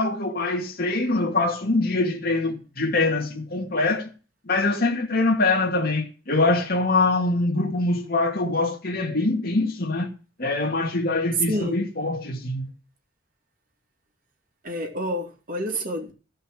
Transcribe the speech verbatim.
o que eu mais treino, eu faço um dia de treino de perna assim completo, mas eu sempre treino perna também. Eu acho que é uma, um grupo muscular que eu gosto, que ele é bem intenso, né? É uma atividade física Sim. bem forte, assim. É, ó, olha só,